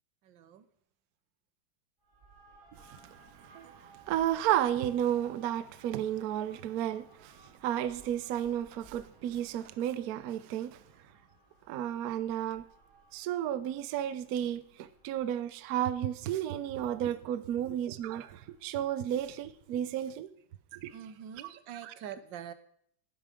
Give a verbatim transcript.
Hello. Uh, hi, you know that feeling all too well. Uh, it's the sign of a good piece of media, I think. Uh, and uh, so, besides the Tudors, have you seen any other good movies or shows lately, recently? Mm-hmm. I caught that.